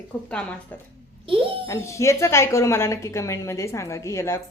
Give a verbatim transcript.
खूप काम असतात. आणि ह्याचं काय करू मला नक्की कमेंट मध्ये सांगा की ह्याला